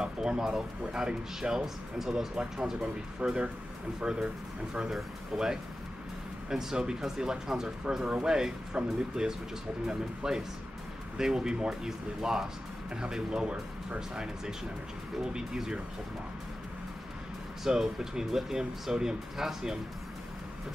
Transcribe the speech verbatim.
Bohr model, we're adding shells, and so those electrons are going to be further and further and further away. And so because the electrons are further away from the nucleus, which is holding them in place, they will be more easily lost and have a lower first ionization energy. It will be easier to pull them off. So between lithium, sodium, potassium,